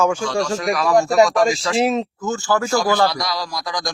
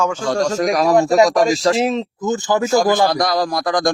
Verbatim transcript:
অবশ্যই দর্শক দেখতে পাচ্ছেন একবারে শিং খুর সবই তো গোলাপি।